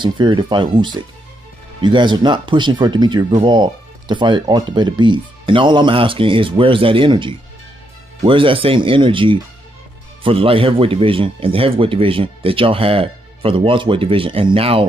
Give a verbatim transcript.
Fury to fight Usyk. You guys are not pushing for Dmitry Bivol to fight Artur Beterbiev. And all I'm asking is, where's that energy? Where's that same energy for the light heavyweight division and the heavyweight division that y'all had for the welterweight division, and now